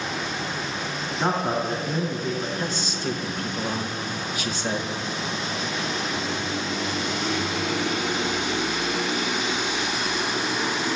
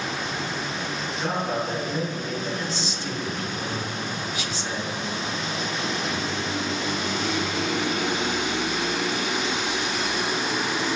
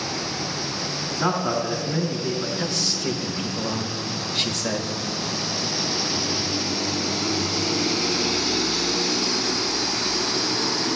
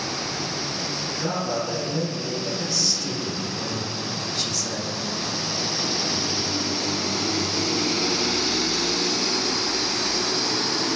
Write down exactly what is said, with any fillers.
Not that at the end of the day, like, that's stupid people, she said.